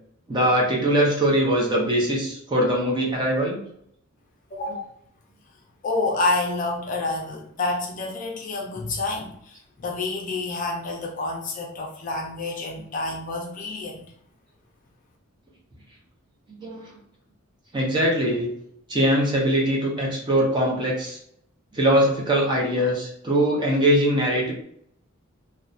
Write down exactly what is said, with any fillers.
The titular story was the basis for the movie Arrival. Oh, I loved Arrival. That's definitely a good sign. The way they handled the concept of language and time was brilliant. Exactly. Chiang's ability to explore complex philosophical ideas through engaging narrative